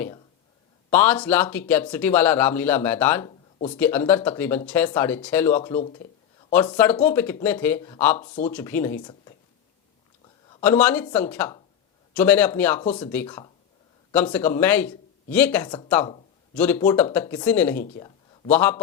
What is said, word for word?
पांच लाख की कैपेसिटी वाला रामलीला मैदान, उसके अंदर तकरीबन छह साढ़े छह लाख लोग थे और सड़कों पे कितने थे आप सोच भी नहीं सकते। अनुमानित संख्या जो मैंने अपनी आंखों से देखा, कम से कम मैं ये कह सकता हूं, जो रिपोर्ट अब तक किसी ने नहीं किया, वहां पर